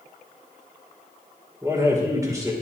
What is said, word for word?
What have you to say?